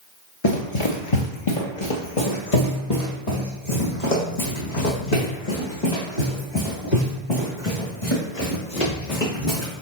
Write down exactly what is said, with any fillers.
(no speech)